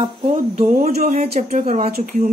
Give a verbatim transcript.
आपको दो जो है चैप्टर करवा चुकी हूँ